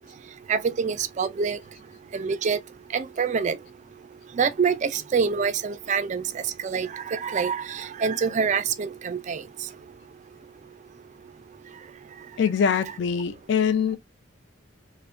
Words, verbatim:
Everything is public, immediate, and permanent. That might explain why some fandoms escalate quickly into harassment campaigns. Exactly. And